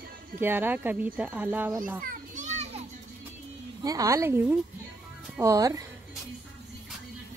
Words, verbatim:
ग्यारह कविता आला वाला मैं आ रही हूँ और